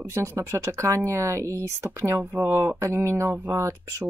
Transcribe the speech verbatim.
wziąć na przeczekanie i stopniowo eliminować przy